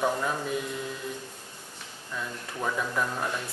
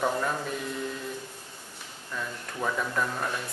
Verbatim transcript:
ตรงนั้นมีถั่วดำๆอะไร